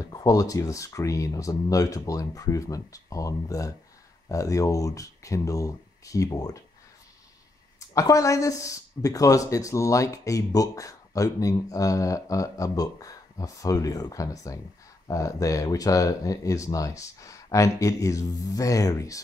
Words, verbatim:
The quality of the screen was a notable improvement on the, uh, the old Kindle keyboard. I quite like this because it's like a book opening uh, a, a book, a folio kind of thing uh, there, which uh, is nice. And it is very